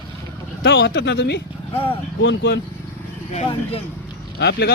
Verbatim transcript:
तेव्हा होतात ना तुम्ही? कोण कोण आपल्या